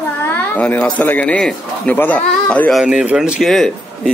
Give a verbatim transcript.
నేను వస్తాలే గాని నువ్వు పద నీ ఫ్రెండ్స్ కి